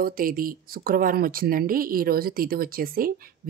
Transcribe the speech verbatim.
తేదీ శుక్రవారం వచ్చిందండి. ఈరోజు తిథి వచ్చేసి